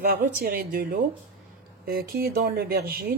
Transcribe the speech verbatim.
On va retirer de l'eau euh, qui est dans l'aubergine.